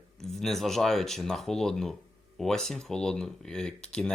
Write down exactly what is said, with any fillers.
незважаючи на холодну осінь, холодну кінець